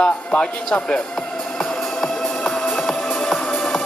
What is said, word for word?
bagi captain.